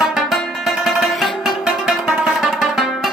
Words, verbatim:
(no speech)